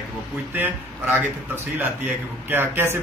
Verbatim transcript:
वो पूछते हैं और आगे फिर तफसील आती है कि वो क्या कैसे